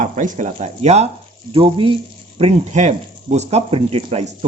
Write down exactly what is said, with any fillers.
Price कहलाता है, या जो भी प्रिंट है वो उसका प्रिंटेड प्राइस। तो